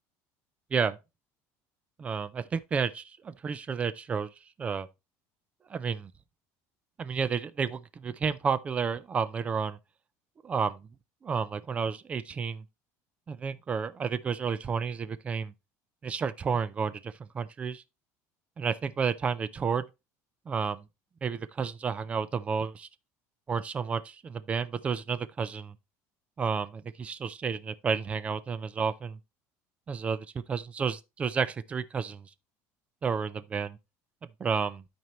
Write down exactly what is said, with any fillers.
Yeah. Um, I think they had sh I'm pretty sure they had shows, uh, I mean I mean, yeah, they d they w became popular, um, later on, um, um, like, when I was eighteen, I think, or I think it was early twenties, they became they started touring, going to different countries, and I think by the time they toured, um, maybe the cousins I hung out with the most weren't so much in the band, but there was another cousin, um, I think he still stayed in it, but I didn't hang out with him as often as the other two cousins. So, there's there's actually three cousins that were in the band, uh, but, um